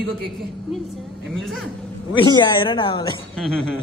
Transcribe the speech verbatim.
के के मिल्छ ए मिल्छ उही आएर न मलाई